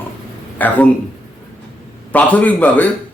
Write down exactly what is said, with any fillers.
এখন প্রাথমিকভাবে